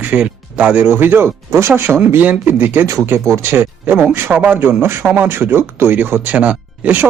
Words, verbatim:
তাদের অভিযোগ, প্রশাসন বিএনপির দিকে ঝুঁকে পড়ছে এবং সবার জন্য সমান সুযোগ তৈরি হচ্ছে না। এসব